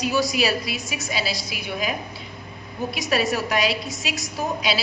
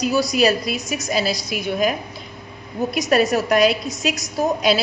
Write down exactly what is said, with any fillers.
सी ओ C L three six N H three जो है वो किस तरह से होता है कि सिक्स तो एन